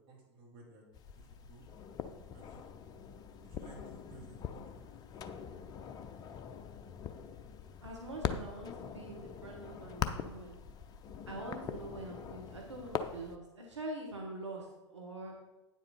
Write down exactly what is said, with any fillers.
want to know whether if you go, if you like the present. As much as I want to be in the present moment, I want to know where I'm going. I don't want to be lost. Especially if I'm lost or